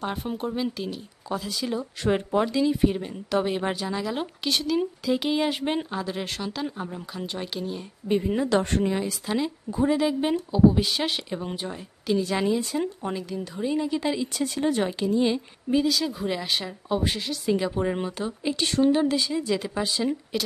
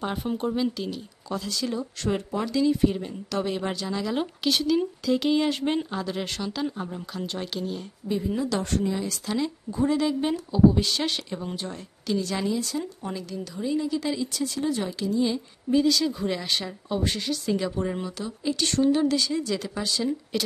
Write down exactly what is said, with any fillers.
Perform করবেন তিনি। কথা ছিল শোয়ের পর দিনই ফিরবেন, তবে এবার জানা গেল কিছুদিন থেকেই আসবেন আদরের সন্তান আবরাম খান জয়কে নিয়ে। বিভিন্ন দর্শনীয় স্থানে ঘুরে দেখবেন অপু বিশ্বাস এবং জয়। তিনি জানিয়েছেন অনেকদিন ধরেই নাকি তার ইচ্ছে ছিল জয়কে নিয়ে বিদেশে ঘুরে আসার। অবশেষে সিঙ্গাপুরের মতো একটি সুন্দর দেশে যেতে পারছেন, এটা